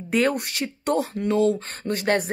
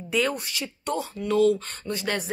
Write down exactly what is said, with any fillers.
Deus te tornou nos desertos